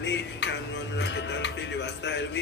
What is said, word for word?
Can run rocket and feel your style.